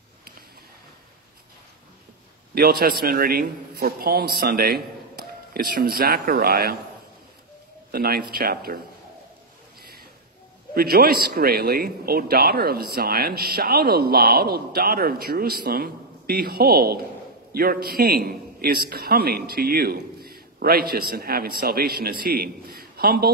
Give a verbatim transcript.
The Old Testament reading for Palm Sunday is from Zechariah, the ninth chapter. Rejoice greatly, O daughter of Zion. Shout aloud, O daughter of Jerusalem. Behold, your king is coming to you. Righteous and having salvation is he. Humble